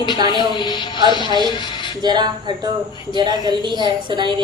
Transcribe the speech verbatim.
दुकानें होंगी। और भाई जरा हटो, जरा जल्दी है, सुनाई दे